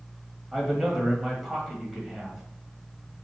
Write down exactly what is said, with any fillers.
I've another in my pocket you can have.